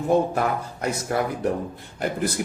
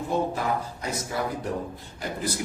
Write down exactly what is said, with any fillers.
voltar à escravidão. Aí por isso que